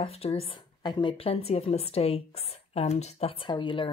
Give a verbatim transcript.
Afters, I've made plenty of mistakes, and that's how you learn.